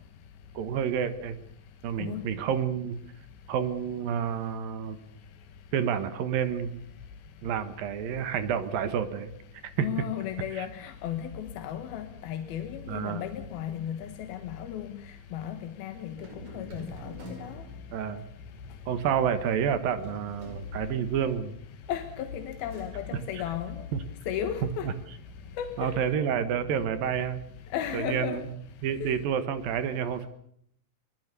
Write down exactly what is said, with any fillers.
cũng hơi ghê. Ê, mình mình không không uh, khuyên bạn là không nên làm cái hành động dại dột đấy. Ồ, đây đây ừ, thấy cũng sợ quá ha. Tại kiểu giống như là À, bay nước ngoài thì người ta sẽ đảm bảo luôn, mà ở Việt Nam thì tôi cũng hơi sợ sợ cái đó. à, hôm sau lại thấy ở tận uh, Thái Bình Dương. Có khi nó cho là vào trong Sài Gòn á. Xỉu. Ờ, thế thì lại đỡ tiền máy bay ha. Tự nhiên đi, đi tour xong cái tự nhiên hôm